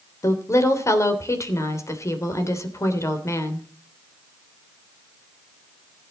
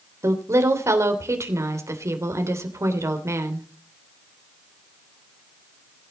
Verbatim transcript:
The little fellow patronized the feeble and disappointed old man.